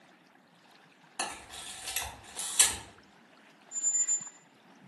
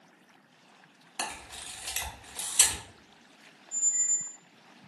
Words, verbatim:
(no speech)